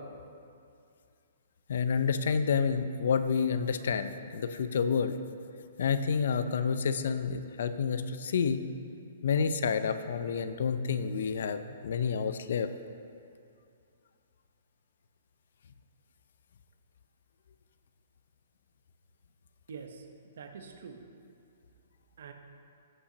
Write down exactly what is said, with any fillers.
and understand them in what we understand the future world. And I think our conversation is helping us to see many sides of family and don't think we have many hours left. Yes, that is true. And